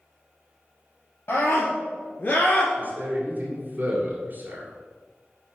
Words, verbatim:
Is there anything further, sir?